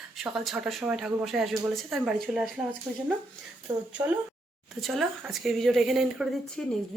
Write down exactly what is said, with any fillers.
সকাল ছটার সময় ঠাকুরমশাই আসবে বলেছে, তো আমি বাড়ি চলে আসলাম আজকে ওই জন্য। তো চলো তো চলো আজকের ভিডিওটা এখানে এন্ড করে দিচ্ছি। নেক্সট